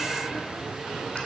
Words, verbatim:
(no speech)